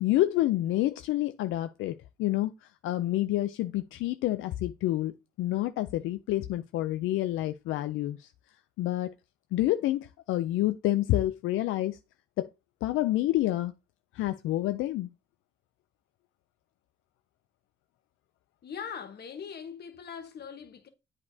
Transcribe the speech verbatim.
youth will naturally adopt it. You know, uh, media should be treated as a tool, not as a replacement for real life values. But do you think uh, youth themselves realize the power media has over them? Yeah, many young people are slowly becoming